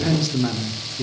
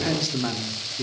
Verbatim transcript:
Hence the manner.